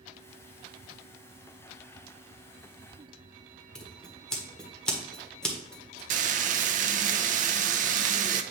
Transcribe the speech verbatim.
(no speech)